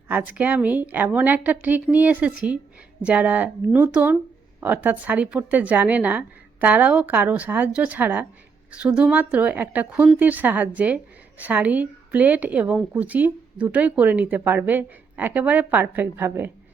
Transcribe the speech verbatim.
আজকে আমি এমন একটা ট্রিক নিয়ে এসেছি, যারা নতুন অর্থাৎ শাড়ি পরতে জানে না তারাও কারো সাহায্য ছাড়া শুধুমাত্র একটা খুন্তির সাহায্যে শাড়ি প্লেট এবং কুচি দুটোই করে নিতে পারবে একেবারে পারফেক্টভাবে।